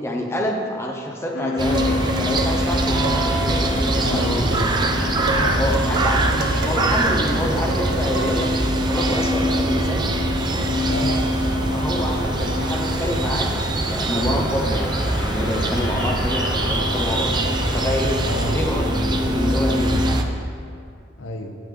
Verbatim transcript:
يعني قلب على الشخصيات بتاعت زمان كده، لو أنت عايز تعرف تسمع هو هو عامل هو عارف أنت هو أسوأ من الإنسان، فهو عشان حد يتكلم معاك الموضوع مفضل يعني لو يتكلموا مع بعض كده فده إيه؟